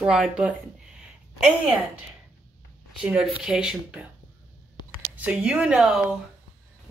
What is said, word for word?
subscribe button and your notification bell so you know